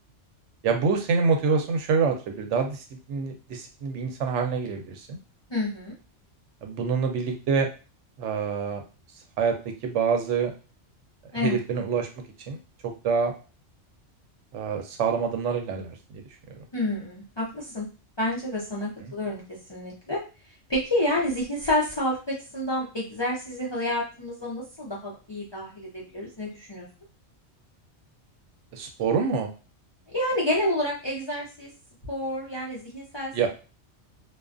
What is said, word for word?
Ya, bu senin motivasyonunu şöyle artırabilir: Daha disiplinli disiplinli bir insan hâline gelebilirsin. Hı hı. E, bununla birlikte, aaa, s hayattaki bazı Evet. hedeflerine ulaşmak için çok daha, aaa, sağlam adımlarla ilerlersin diye düşünüyorum. Hımm, haklısın. Bence de sana Hı hı. katılıyorum kesinlikle. Peki, yani, zihinsel sağlık açısından egzersizi hayatımıza nasıl daha iyi dâhil edebiliriz? Ne düşünüyorsun? E, sporu mu? Yani, genel olarak egzersiz, spor, yani, zihinsel s Ya